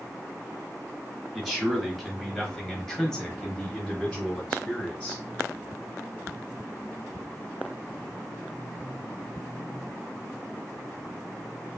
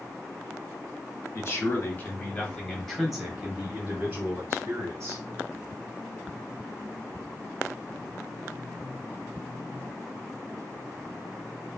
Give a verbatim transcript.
It surely can be nothing intrinsic in the individual experience.